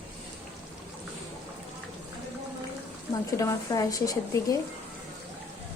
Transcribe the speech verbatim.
মাংসটা আমার প্রায় শেষের দিকে,